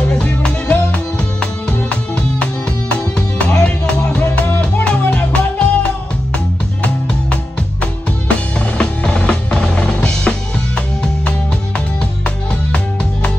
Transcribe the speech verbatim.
(no speech)